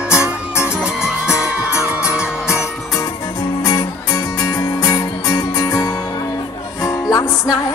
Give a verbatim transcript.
Last night